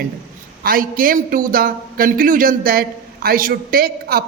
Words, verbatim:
I came to the conclusion that I should take up